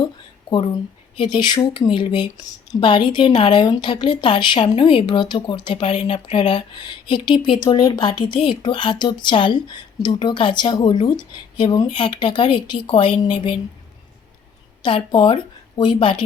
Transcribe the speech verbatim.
করুন, এতে সুখ মিলবে। বাড়িতে নারায়ণ থাকলে তার সামনেও এই ব্রত করতে পারেন আপনারা। একটি পেতলের বাটিতে একটু আতপ চাল, দুটো কাঁচা হলুদ এবং এক টাকার একটি কয়েন নেবেন। তারপর ওই বাটি